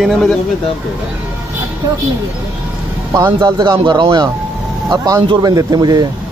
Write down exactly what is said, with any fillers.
पाँच साल से काम कर रहा हूँ यहाँ और पाँच सौ रुपये देते हैं मुझे।